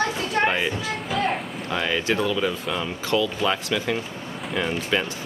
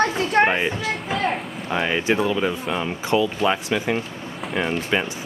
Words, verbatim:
But I, I did a little bit of um, cold blacksmithing and bent